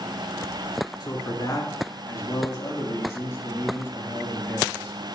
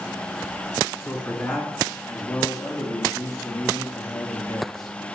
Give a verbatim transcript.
So for that, as well as other reasons, the meetings are held in Paris.